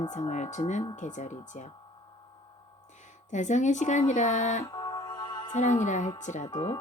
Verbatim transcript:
완성하여 주는 계절이지요. 자성의 시간이라 사랑이라 할지라도